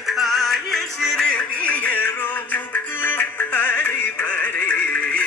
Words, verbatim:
ஆய சிறுமியரோ முக்கு அறிவரே